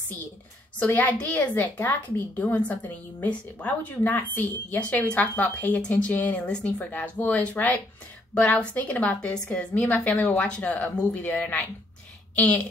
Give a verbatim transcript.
see it. So the idea is that God could be doing something and you miss it. Why would you not see it? Yesterday we talked about pay attention and listening for God's voice, right? But I was thinking about this because me and my family were watching a, a movie the other night. And